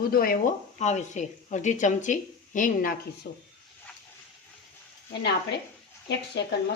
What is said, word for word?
ઉદો એવો આવે છે. અડધી ચમચી હિંગ નાખીશું. એને આપણે એક સેકન્ડમાં